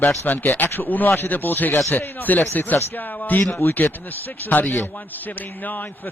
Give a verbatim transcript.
ব্যাটসম্যানকে একশো উনআশিতে পৌঁছে গেছে সিলেট সিক্সার্স তিন উইকেট হারিয়ে।